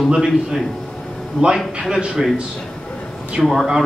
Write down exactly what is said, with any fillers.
a living thing. Light penetrates through our outer